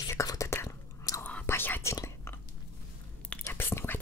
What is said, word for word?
Фига вот это, ну, обаятельный. Я бы с ним хотела